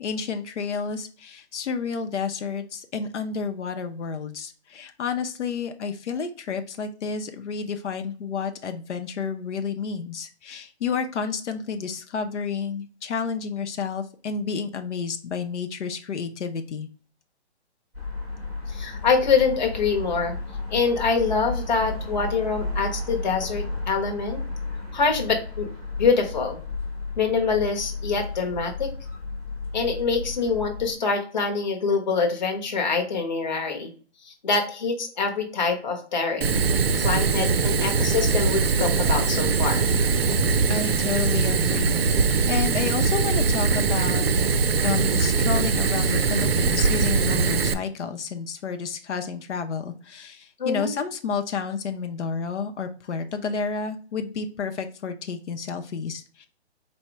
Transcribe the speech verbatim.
ancient trails, surreal deserts, and underwater worlds. Honestly, I feel like trips like this redefine what adventure really means. You are constantly discovering, challenging yourself, and being amazed by nature's creativity. I couldn't agree more. And I love that Wadirum adds the desert element. Harsh but beautiful. Minimalist yet dramatic. And it makes me want to start planning a global adventure itinerary that hits every type of terrain, climate, and ecosystem we've talked about so far. I totally agree. And I also want to talk about um, strolling around the Philippines using motorcycles since we're discussing travel. You know, some small towns in Mindoro or Puerto Galera would be perfect for taking selfies.